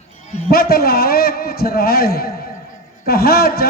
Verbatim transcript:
बतलाओ कुछ राय, कहाँ जा